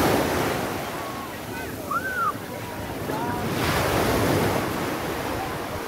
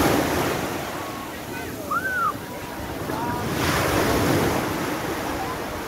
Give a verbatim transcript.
(no speech)